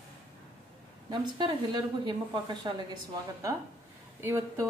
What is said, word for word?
ನಮಸ್ಕಾರ ಎಲ್ಲರಿಗೂ ಹೇಮ ಪಾಕಶಾಲೆಗೆ ಸ್ವಾಗತ. ಇವತ್ತು